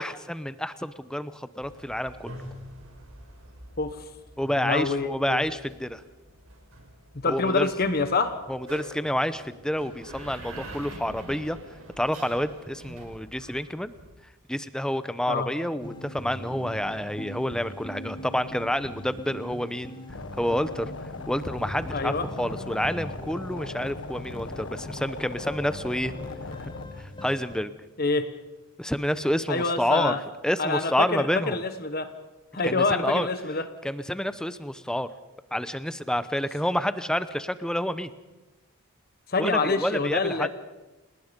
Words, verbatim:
احسن من احسن تجار مخدرات في العالم كله. اوف. وبقى عايش وبقى عايش في الدره. انت قلت لي مدرس كيمياء صح؟ هو مدرس كيمياء وعايش في الدره وبيصنع الموضوع كله في عربيه. اتعرف على واد اسمه جيسي بينكمان. جيسي ده هو كان معاه عربيه واتفق معاه ان هو هي هو اللي يعمل كل حاجه. طبعا كان العقل المدبر هو مين؟ هو والتر. والتر ومحدش أيوة. عارفه خالص والعالم كله مش عارف هو مين والتر، بس مسمي كان مسمي نفسه ايه؟ هايزنبرج. ايه؟ مسمي نفسه اسمه أيوة مستعار. اسمه مستعار ما بينهم. الاسم ده كان أيوة مسمي اه الاسم ده كان مسمي نفسه اسمه مستعار علشان الناس تبقى عارفاه، لكن هو ما حدش عارف لا شكله ولا هو مين. ثانية ولا معلش ولا بيقابل حد.